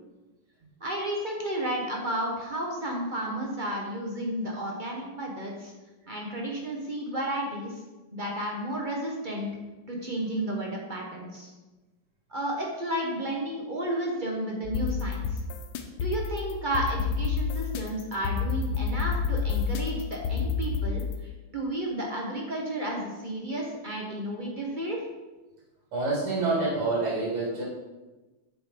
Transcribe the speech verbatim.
I recently read about how some farmers are using the organic methods and traditional seed varieties that are more resistant to changing the weather patterns. Uh, it's like blending old wisdom with the new science. Do you think our education systems are doing enough to encourage the young people to view the agriculture as a serious and innovative field? Honestly, not at all. Agriculture